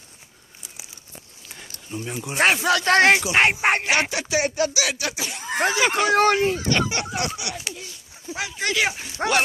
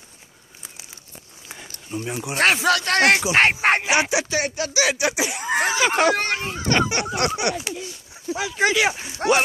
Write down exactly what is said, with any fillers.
Non mi ha ancora... Sei assolutamente ecco. Attenti, attenti, attenti! Sono i coloni! Guarda.